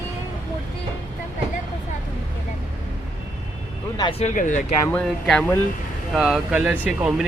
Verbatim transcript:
मूर्तीचा कलर कसा तुम्ही केला? तो नॅचरल कलर आहे, कॅमल कॅमल कलरचे कॉम्बिनेशन